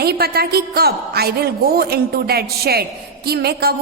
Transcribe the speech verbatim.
नहीं पता कि कब I will go in to that shade, कि मैं कब